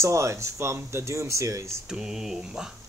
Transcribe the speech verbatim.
Sarge from the Doom series. Doom.